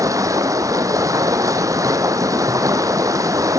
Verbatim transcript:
(no speech)